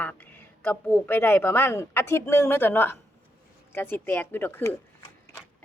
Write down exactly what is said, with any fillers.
กระปลูกไปได้ประมาณอาทิตย์นึงเนาะจ้ะเนาะก็สิแตกอยู่ดอกคือ